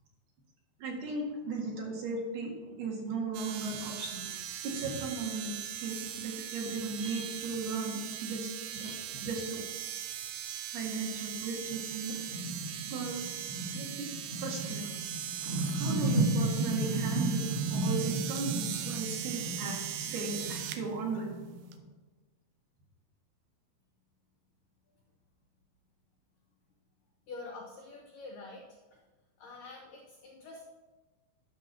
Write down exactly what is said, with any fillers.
I think digital safety is no longer optional. It's a fundamental skill that everyone needs to learn just the just like financial literacy. For first level, how do you personally handle all these concepts while still act, staying active online? You're absolutely right. And it's interest